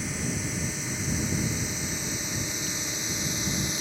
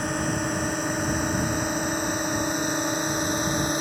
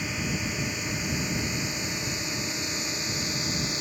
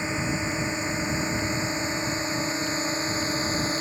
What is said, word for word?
(no speech)